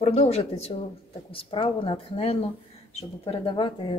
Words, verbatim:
продовжити цю таку справу натхненно, щоб передавати